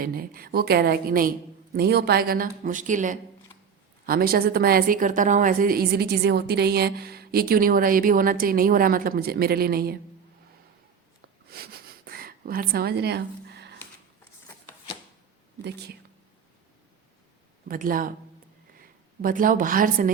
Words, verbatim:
है, वो कह रहा है कि नहीं नहीं हो पाएगा ना, मुश्किल है, हमेशा से तो मैं ऐसे ही करता रहा हूँ, ऐसे इजीली चीज़ें होती रही हैं, ये क्यों नहीं हो रहा, ये भी होना चाहिए, नहीं हो रहा मतलब मुझे मेरे लिए नहीं है। बात समझ रहे हैं आप? देखिए बदलाव बदलाव बाहर से नहीं